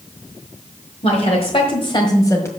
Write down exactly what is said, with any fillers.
Whitehead expected sentence of